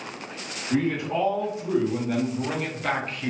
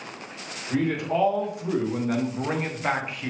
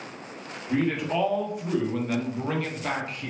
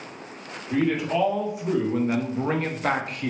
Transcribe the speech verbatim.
Read it all through and then bring it back here.